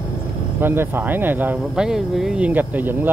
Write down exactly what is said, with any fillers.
Bên tay phải này là mấy cái viên gạch này dựng lên.